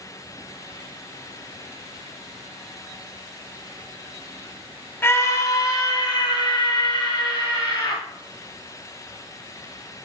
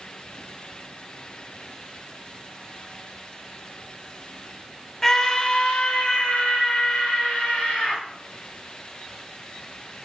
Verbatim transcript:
(no speech)